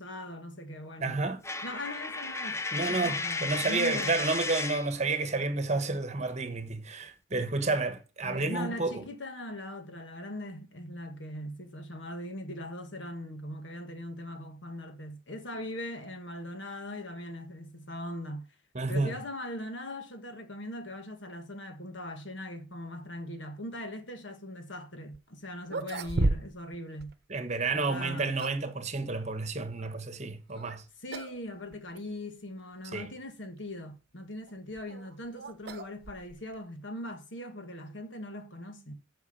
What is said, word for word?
No sé qué, bueno. Ajá. No, ah, no, esa no No, es. no, pues no sabía, claro, no, me, no, no sabía que se había empezado a hacer llamar Dignity. Pero escúchame, Eh, hablemos No, un la poco. chiquita no, la otra, la grande es la que se hizo llamar Dignity, las dos eran como que habían tenido un tema con Juan D'Artes. Esa vive en Maldonado y también es, es esa onda. Pero si vas Ajá. a Maldonado, yo te recomiendo que vayas a la zona de Punta Ballena, que es como más tranquila. Punta del Este ya es un desastre, o sea, no se puede ni ir, es horrible. En verano aumenta el Está, noventa por ciento la población, una cosa así, o más. Sí, aparte carísimo, no, no Sí. tiene sentido, no tiene sentido habiendo tantos otros lugares paradisíacos que están vacíos porque la gente no los conoce.